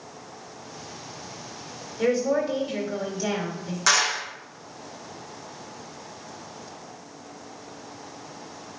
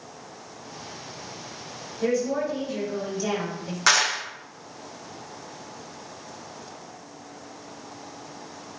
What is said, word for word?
There's more danger going down than...